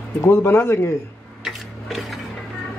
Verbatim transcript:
गोश्त बना देंगे।